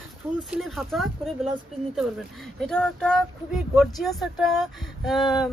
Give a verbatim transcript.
Full sleeve হাতা করে blouse piece নিতে পারবেন। এটাও একটা খুবই গর্জিয়াস একটা